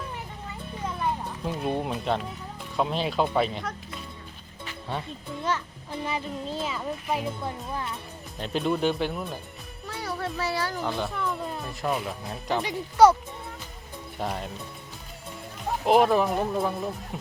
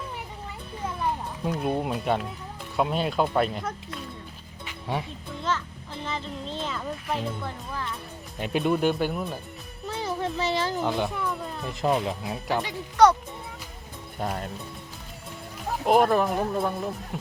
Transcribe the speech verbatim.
ตรงนั้นคืออะไรเหรอไม่รู้เหมือนกันเขาไม่ให้เข้าไปไงฮะผีเสื้อมันมาตรงนี้อ่ะไม่ไปดีกว่าหนูว่าไหนไปดูเดินไปนู่นหน่อยไม่หนูเคยไปแล้วหนูไม่ชอบเลยไม่ชอบเหรองั้นกลับเป็นกบใช่โอ้ระวังล้มระวังล้ม